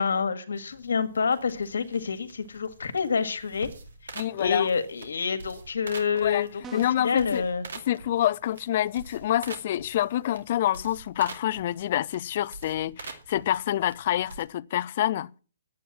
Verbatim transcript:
Ben, je me souviens pas parce que c'est vrai que les séries c'est toujours très assuré Oui, voilà. et, euh, et donc, euh, Ouais. donc Mais au non, mais en fait, final, c'est euh, c'est pour euh, quand tu m'as dit, tout- moi, ça c'est, je suis un peu comme toi dans le sens où parfois je me dis, bah c'est sûr, c'est cette personne va trahir cette autre personne.